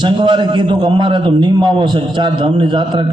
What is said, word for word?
સંઘવારે કીધું કે અમારે તો નિયમ આવો છે ચાર ધામની યાત્રા